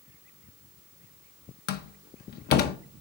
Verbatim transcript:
(no speech)